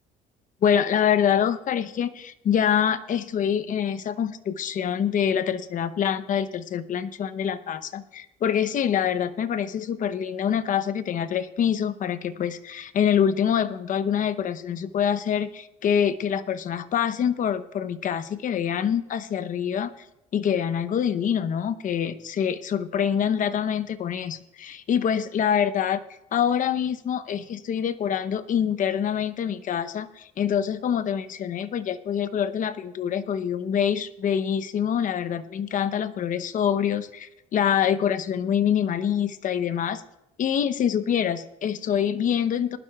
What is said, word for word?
Bueno, la verdad, Oscar, es que ya estoy en esa construcción de la tercera planta, del tercer planchón de la casa, porque sí, la verdad me parece súper linda una casa que tenga tres pisos para que pues en el último de pronto alguna decoración se pueda hacer, que, que las personas pasen por, por mi casa y que vean hacia arriba y que vean algo divino, ¿no? Que se sorprendan gratamente con eso. Y pues la verdad, ahora mismo es que estoy decorando internamente mi casa, entonces, como te mencioné, pues ya escogí el color de la pintura, escogí un beige bellísimo, la verdad me encantan los colores sobrios, la decoración muy minimalista y demás. Y si supieras, estoy viendo